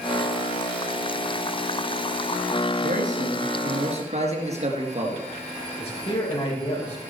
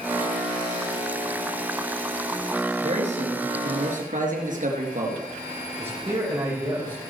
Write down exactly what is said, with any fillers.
Very soon, a more surprising discovery followed. It's clear an idea of